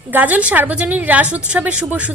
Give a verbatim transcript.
গাজল সার্বজনীন রাস উৎসবের শুভ